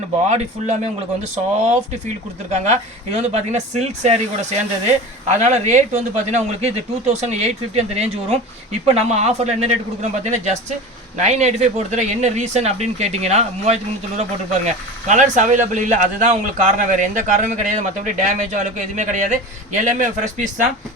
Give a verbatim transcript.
பாடி ஃபுல்லாமே உங்களுக்கு வந்து சாஃப்ட் ஃபீல் கொடுத்துருக்காங்க. இது வந்து பார்த்தீங்கன்னா சில்க் சாரீ கூட சேர்ந்தது. அதனால் ரேட் வந்து பார்த்தீங்கன்னா உங்களுக்கு இது டூ தௌசண்ட் எயிட் ஃபிஃப்டி அந்த ரேஞ்ச் வரும். இப்போ நம்ம ஆஃபரில் என்ன ரேட் கொடுக்குறோம் பார்த்தீங்கன்னா ஜஸ்ட் நைன் எயிட்டி ஃபைவ் போடுறதுல என்ன ரீசன் அப்படின்னு கேட்டிங்கன்னா மூவாயிரத்தி முந்நூற்றி ரூபா போட்டுருப்பாருங்க. கலர்ஸ் அவைலபிள் இல்லை, அதுதான் உங்களுக்கு காரணம். வேறு எந்த காரணமும் கிடையாது. மற்றபடி டேமேஜோ அளவுக்கு எதுவுமே கிடையாது. எல்லாமே ஃப்ரெஷ் பீஸ் தான்.